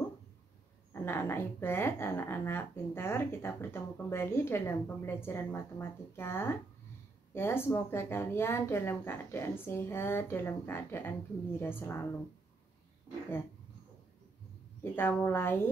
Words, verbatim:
Anak-anak hebat, anak-anak pintar, kita bertemu kembali dalam pembelajaran matematika. Ya, semoga kalian dalam keadaan sehat, dalam keadaan gembira selalu. Ya. Kita mulai